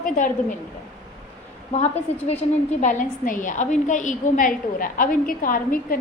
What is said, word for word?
पे दर्द मिल रहा है, वहाँ पे सिचुएशन इनकी बैलेंस नहीं है। अब इनका ईगो मेल्ट हो रहा है, अब इनके कार्मिक